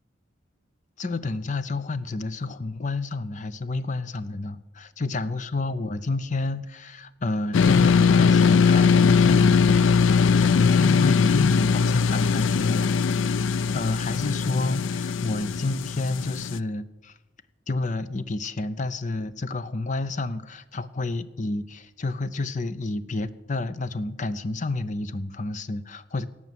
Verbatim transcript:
这个等价交换指的是宏观上的还是微观上的呢？就假如说我今天，呃，拥有一个很高的保证返还呃，还是说我今天就是丢了一笔钱，但是这个宏观上它会以就会就是以别的那种感情上面的一种方式，或者